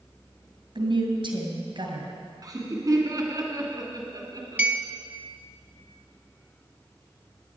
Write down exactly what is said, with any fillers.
A new tin gutter.